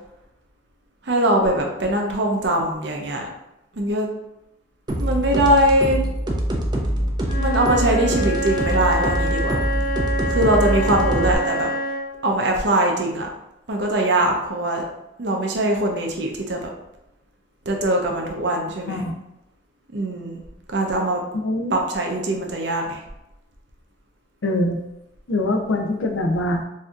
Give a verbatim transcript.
ให้เราไปแบบไปนั่งท่องจำอย่างเงี้ยมันก็มันไม่ได้มันเอามาใช้ในชีวิตจริงไม่ได้เรื่องนี้ดีกว่าคือเราจะมีความรู้แหละแต่แบบเอามาแอพพลายจริงอะมันก็จะยากเพราะว่าเราไม่ใช่คนเนทีฟที่จะแบบจะเจอกับมันทุกวันใช่ไหมอืมการจะเอามาปรับใช้จริงๆมันจะยากไงเออหรือว่าควรที่จะแบบว่า